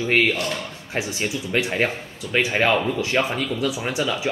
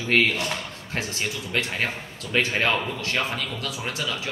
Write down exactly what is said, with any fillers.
就会呃开始协助准备材料，准备材料如果需要翻译公证双认证的就。